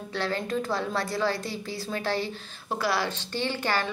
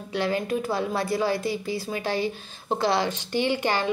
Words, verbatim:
eleven to twelve మధ్యలో అయితే ఈ పీస్ మిఠాయి ఒక స్టీల్ క్యాన్